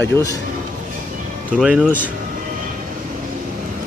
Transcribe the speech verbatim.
Terus terus